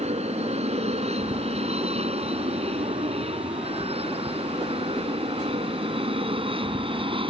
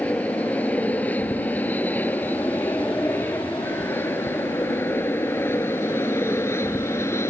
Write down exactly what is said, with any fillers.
(no speech)